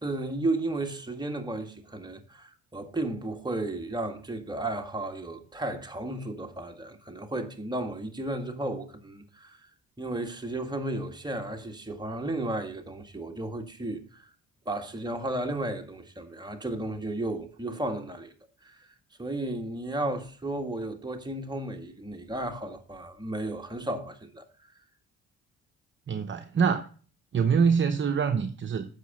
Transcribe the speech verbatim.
但是又因为时间的关系，可能呃并不会让这个爱好有太长足的发展，可能会停到某一阶段之后，我可能因为时间分配有限，而且喜欢上另外一个东西，我就会去把时间花在另外一个东西上面，然后这个东西就又又放在那里了。所以你要说我有多精通每一哪个爱好的话，没有，很少吧，现在。明白。那有没有一些是让你就是